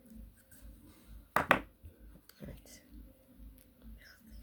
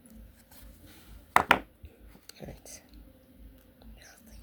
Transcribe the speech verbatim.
Evet.